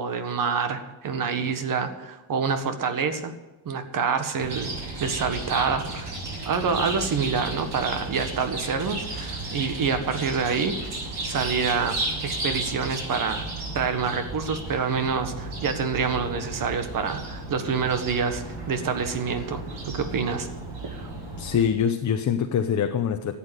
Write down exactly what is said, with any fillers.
de un mar, en una isla o una fortaleza, una cárcel deshabitada, algo, algo similar, ¿no? Para ya establecernos y, y a partir de ahí salir a expediciones para traer más recursos, pero al menos ya tendríamos los necesarios para los primeros días de establecimiento. ¿Tú qué opinas? Sí, yo, yo siento que sería como una estrategia